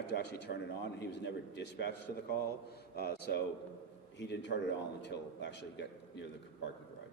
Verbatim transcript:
to actually turn it on, and he was never dispatched to the call, uh, so he didn't turn it on until actually got near the parking garage.